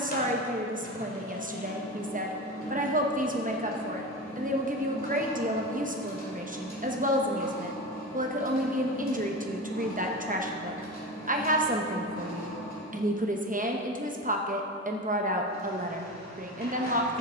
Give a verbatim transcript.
Sorry for your disappointment yesterday, he said, but I hope these will make up for it, and they will give you a great deal of useful information, as well as amusement. Well, it could only be an injury to you to read that trashy book. I have something for you. And he put his hand into his pocket and brought out a letter, and then walked